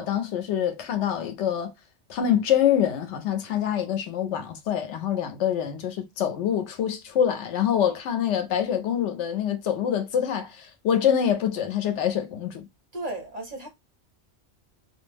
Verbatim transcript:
当时是看到一个他们真人好像参加一个什么晚会，然后两个人就是走路出出来，然后我看那个白雪公主的那个走路的姿态，我真的也不觉得她是白雪公主。对，而且她